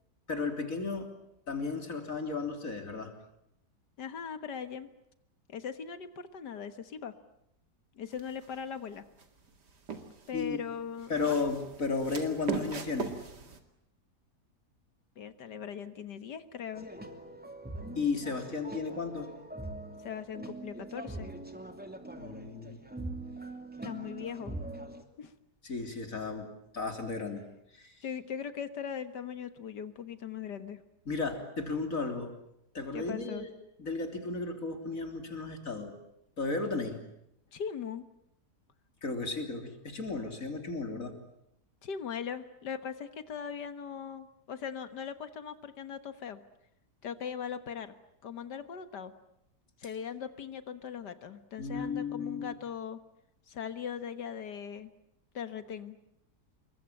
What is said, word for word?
Pero el pequeño también se lo estaban llevando ustedes, ¿verdad? Ajá, Brian. Ese sí no le importa nada, ese sí va. Ese no le para a la abuela. Y, Pero, ah, pero, pero Brian, ¿cuántos años tiene? Vértale, Brian tiene diez, creo. ¿Y Sebastián tiene cuántos? Sebastián cumplió catorce. Está muy viejo. Sí, sí, está, está bastante grande. Yo, yo creo que esta era del tamaño tuyo, un poquito más grande. Mira, te pregunto algo. ¿Te ¿Qué acordáis pasó? del, del gatico negro que vos ponías mucho en los estados? ¿Todavía lo tenéis? Chimu. Creo que sí, creo que es Chimuelo, se llama Chimuelo, ¿verdad? Chimuelo. Lo que pasa es que todavía no. O sea, no, no lo he puesto más porque anda todo feo. Tengo que llevarlo a operar. Como anda alborotado. Se ve dando piña con todos los gatos. Entonces anda como un Mm, gato salido de allá de, del retén.